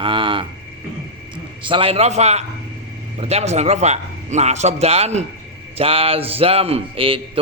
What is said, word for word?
Ah. Selain rafa, berarti apa selain rafa? Nasab dan jazam itu